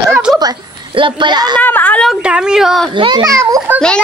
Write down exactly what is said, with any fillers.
Lepas. Lepas. Nama Alok Dhami ho.